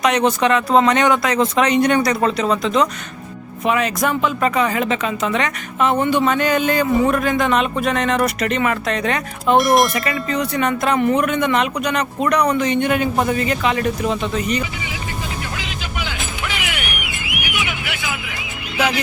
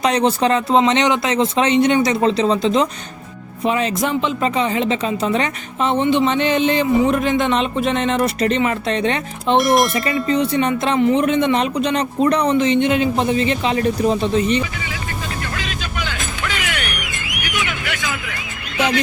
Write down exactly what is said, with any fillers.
ತಾಯಿಗೋಸ್ಕರ ಅಥವಾ ಮನೆಯವರ ತಾಯಿಗೋಸ್ಕರ engineering ತೆಗೆದುಕೊಳ್ತಿರುವಂಥದ್ದು. For example ಪ್ರಕಾರ ಹೇಳಬೇಕಂತಂದರೆ ಒಂದು ಮನೆಯಲ್ಲಿ ಮೂರರಿಂದ ನಾಲ್ಕು ಜನ ಏನಾದ್ರು ಸ್ಟಡಿ ಮಾಡ್ತಾ ಇದ್ದರೆ ಅವರು ಸೆಕೆಂಡ್ ಪಿ ಯು ಸಿ ನಂತರ ಮೂರರಿಂದ ನಾಲ್ಕು ಜನ ಕೂಡ ಒಂದು ಇಂಜಿನಿಯರಿಂಗ್ ಪದವಿಗೆ ಕಾಲಿಡುತ್ತಿರುವಂಥದ್ದು. ಹೀಗಾಗಿ